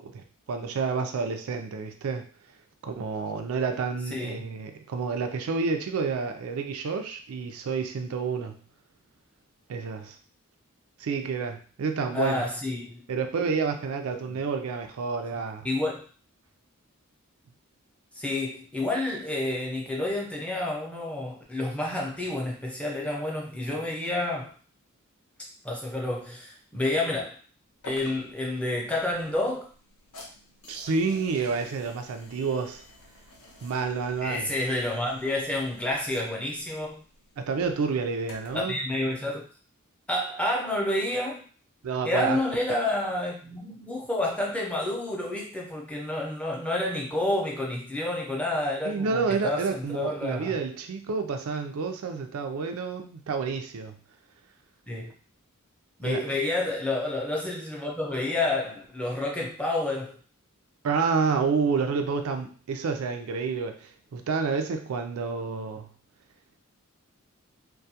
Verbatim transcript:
cuando ya era más adolescente, ¿viste? Como no era tan... Sí. eh, como la que yo vi de chico era eh, Drake y Josh y Soy ciento uno. Esas. Sí, que eran. Esas estaban Ah, buenas. sí. Pero después veía más que nada Cartoon Network que era mejor, era... Igual, sí, igual eh, Nickelodeon tenía uno, los más antiguos en especial, eran buenos. Y yo veía, paso que lo veía, mira, el, el de Cat and Dog, Sí, me parece de los más antiguos. Mal, mal, mal. ese es de los más antiguos, ese es un clásico, es buenísimo. Hasta medio turbia la idea, ¿no? También medio bizarro. A- Arnold veía. No, Que para... Arnold era un dibujo bastante maduro, ¿viste? Porque no, no, no era ni cómico, ni histriónico, nada. Sí, Era no, como no, que era, estaba era como centrado en la vida la... del chico, pasaban cosas, estaba bueno, estaba buenísimo. Sí. Ve- Era... Veía, lo- lo- no sé si vos veía los Rocket Power. Ah, uh, los Rocket Power están... Eso era increíble, güey. Me gustaban a veces cuando...